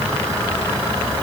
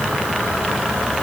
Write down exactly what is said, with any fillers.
(no speech)